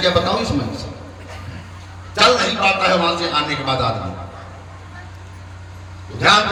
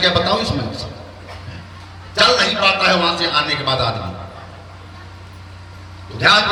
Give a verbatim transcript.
क्या बताऊं इसमें, चल नहीं पाता है वहां से आने के बाद आदमी ध्यान